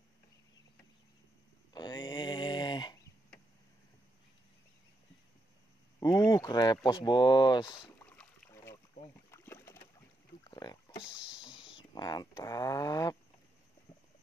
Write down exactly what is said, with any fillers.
Eh. Uh, krepos, Bos. Krepos. Mantap.